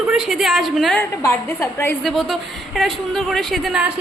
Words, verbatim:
করে সেজে আসবে না, একটা বার্থডে সারপ্রাইজ দেবো, তো এটা সুন্দর করে সেজে না আসলে